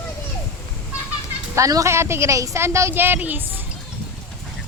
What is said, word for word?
Tanong mo kay Ate Grace, saan daw Jerry's?